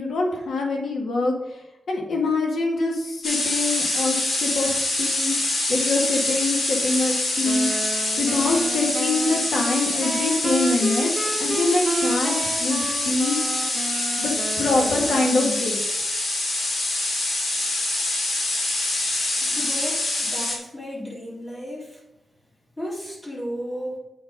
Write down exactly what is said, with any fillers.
You don't have any work, and imagine just sitting or sip of tea, like you're sitting sipping a tea without checking the time every two minutes. I feel like that would be the proper kind of day. You know, that's my dream life. No slow